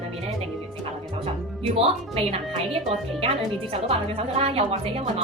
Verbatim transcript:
裏面咧，一定要完成八兩嘅手術。如果未能喺呢一個期間裏面接受到八兩嘅手術啦，又或者因為